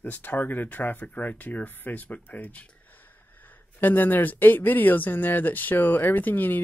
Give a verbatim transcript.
this targeted traffic right to your Facebook page. And then there's eight videos in there that show everything you need